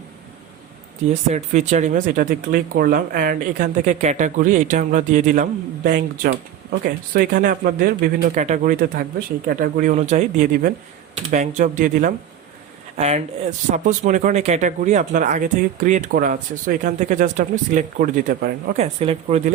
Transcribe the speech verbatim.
দিয়ে set feature image এটাতে click করলাম অ্যান্ড এখান থেকে ক্যাটাগরি এটা আমরা দিয়ে দিলাম ব্যাংক জব। ওকে, সো এখানে আপনাদের বিভিন্ন ক্যাটাগরিতে থাকবে, সেই ক্যাটাগরি অনুযায়ী দিয়ে দিবেন। ব্যাংক জব দিয়ে দিলাম অ্যান্ড সাপোজ মনে করেন এই ক্যাটাগরি আপনার আগে থেকে ক্রিয়েট করা আছে, সো এখান থেকে জাস্ট আপনি সিলেক্ট করে দিতে পারেন। ওকে, সিলেক্ট করে দিলে